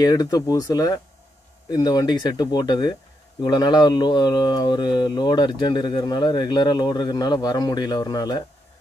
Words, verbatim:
எடுத்த புதுசில் இந்த வண்டிக்கு செட்டு போட்டது. இவ்வளோ நாளாக லோ ஒரு லோடு அர்ஜென்ட் இருக்கிறதுனால, ரெகுலராக லோடு இருக்கிறதுனால வர முடியல அவர்னால.